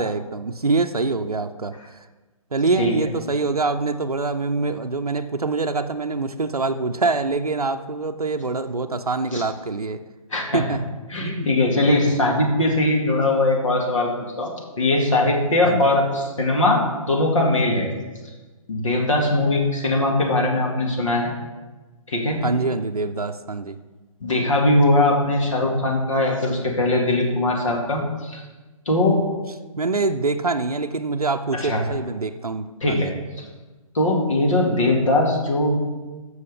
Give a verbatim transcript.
एकदम ये सही हो गया आपका। चलिए ठीक ये है। तो सही हो गया, आपने तो बड़ा मैं, मैं, जो मैंने पूछा मुझे लगा था मैंने मुश्किल सवाल पूछा है, लेकिन आपको तो ये बड़ा बहुत आसान निकला आपके लिए। ठीक है, चलिए साहित्य से ही जुड़ा हुआ एक और सवाल पूछता हूँ। तो ये साहित्य और सिनेमा दोनों का मेल है। देवदास मूवी सिनेमा के बारे में आपने सुना है, ठीक है? हाँ जी हाँ जी, देवदास, हाँ जी। देखा भी होगा आपने शाहरुख खान का या फिर उसके पहले दिलीप कुमार साहब का। तो मैंने देखा नहीं है, लेकिन मुझे आप पूछे अच्छा, तो सही मैं देखता हूँ। ठीक है। तो ये जो देवदास जो